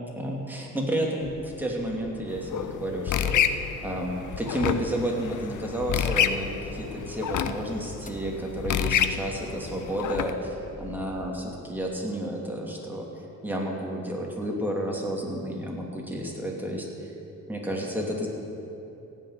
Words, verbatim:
Но при этом в те же моменты я себе говорю, что эм, каким бы беззаботным это ни казалось, какие-то те возможности, которые есть сейчас, эта свобода, она все-таки, я ценю это, что я могу делать выбор осознанный, я могу действовать. То есть, мне кажется, это